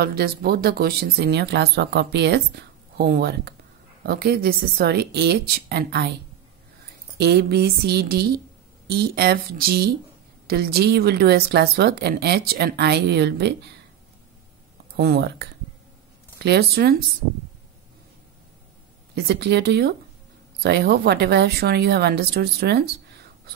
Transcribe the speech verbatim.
solve this both the questions in your classwork copy as homework. Okay, this is sorry H and I. A, B, C, D, E, F, G till G you will do as classwork, and H and I will be homework. Clear, students? Is it clear to you? So I hope whatever I have shown you have understood, students.